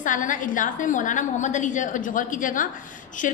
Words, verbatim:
सालाना इजलास में मौलाना मोहम्मद अली जौहर की जगह